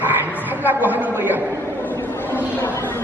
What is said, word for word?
잘 살라고 하는 거야.